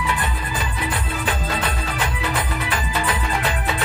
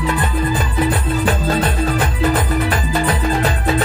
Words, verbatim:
(no speech)